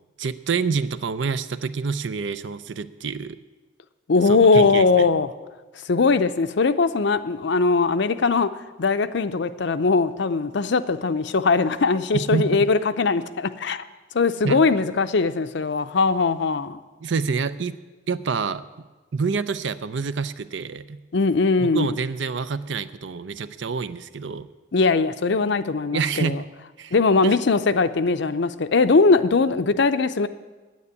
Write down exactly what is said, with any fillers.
ジェットエンジンとかを燃やした時のシミュレーションをするっていう、その研究ですね。おー、すごいですね。それこそな、あの、アメリカの大学院とか行ったらもう多分、私だったら多分一生入れない。一生英語で書けないみたいな。そういうすごい難しいですね、それは。はあはあはあ。そうですね。や、い、やっぱ、分野としてはやっぱ難しくて、うんう僕もん。全然分かってないこともめちゃくちゃ多いんですけど、いやいや、それはないと思いいやますけど。いでもまあや、未知の世界ってイメージありますけど、え、どんな、どう、具体的に進め